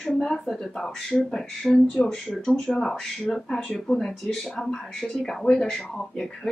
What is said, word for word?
Method 的导师本身就是中学老师，大学不能及时安排实习岗位的时候，也可